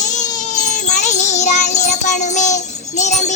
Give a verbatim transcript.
மழை நீரால் நிரப்பணுமே நிரம்பி